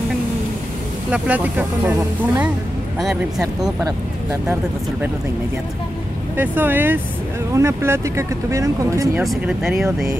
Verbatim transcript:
La plática por, con por el... fortuna van a revisar todo para tratar de resolverlo de inmediato. Eso es una plática que tuvieron con, con el señor secretario de